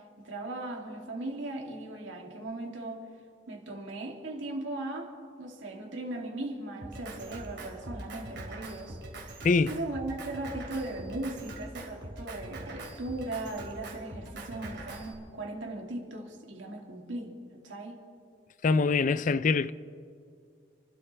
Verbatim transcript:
el trabajo, la familia, y digo, ya, ¿en qué momento me tomé el tiempo a, no sé, nutrirme a mí misma, no sé, el cerebro, el corazón, la mente, los oídos? Sí, Entonces, bueno, ese ratito de música, ese ratito de lectura, de ir a hacer ejercicio, aunque sean unos cuarenta minutitos y ya me cumplí, ¿cachai? está muy bien, es sentir